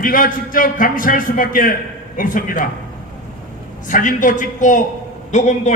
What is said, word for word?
우리가 직접 감시할 수밖에 없습니다. 사진도 찍고 녹음도